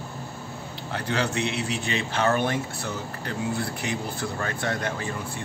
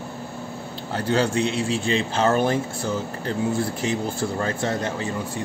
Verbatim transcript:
I do have the A V G A power link, so it moves the cables to the right side. That way you don't see